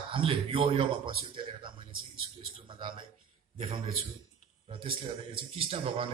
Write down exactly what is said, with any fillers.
हामीले यो योमा पछि त्यसले गर्दा मैले चाहिँ यस्तो यस्तो मजालाई देखाउँदैछु र त्यसले गर्दा यो चाहिँ कृष्ण भगवान